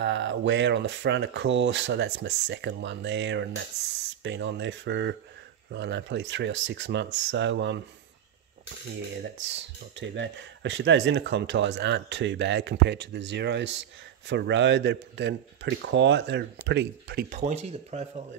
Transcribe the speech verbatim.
uh, wear on the front, of course. So that's my second one there, and that's been on there for, I don't know, probably three or six months. So um, yeah, that's not too bad. Actually, those intercom tyres aren't too bad compared to the zeros for road. They're they're pretty quiet. They're pretty pretty pointy. The profile, they're